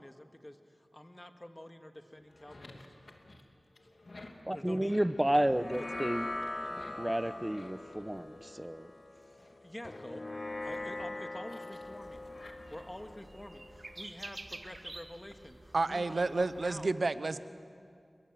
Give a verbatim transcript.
because I'm not promoting or defending Calvinism. Well, I mean, your bio does say radically reformed, so. Yeah, so it, it's always reforming. We're always reforming. We have progressive revelation. All right, hey, let, let, let's get back. Let's